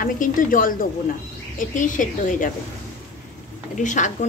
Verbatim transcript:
আমি কিন্তু জল দেবো না, এতেই সেদ্ধ হয়ে যাবে। একটু শাক